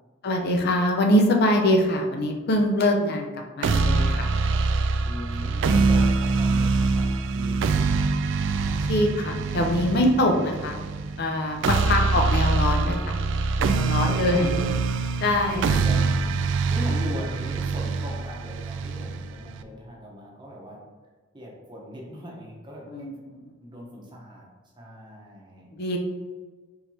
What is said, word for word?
สวัสดีค่ะ วันนี้สบายดีค่ะ วันนี้เพิ่งเลิกงานกลับมาเลยค่ะ อืม ก็อากาศเป็นไงบ้างที่นี่? ที่พักแถวนี้ไม่ตกนะคะ อ่า ค่อนข้างออกแนวร้อนด้วยค่ะ ร้อนเลย ใช่ค่ะ ที่ผมอยู่อะ วันนี้ฝนตกหนักเลยตอนที่ผมกำลังเดินทางกลับมา ก็แบบว่าเปียกฝนนิด หน่อย ก็แบบ อืม โดนฝนสาด ใช่ ดี